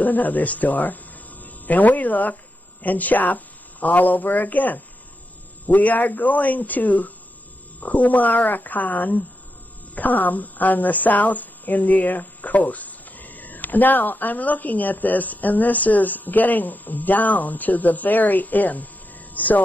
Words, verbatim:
to another store, and we look and shop all over again. We are going to Kumarakom on the South India coast. Now, I'm looking at this, and this is getting down to the very end. So